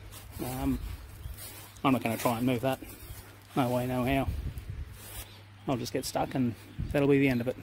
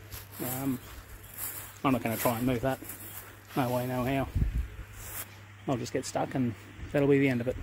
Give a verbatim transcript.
Um, I'm not going to try and move that. No way, no how. I'll just get stuck and that'll be the end of it.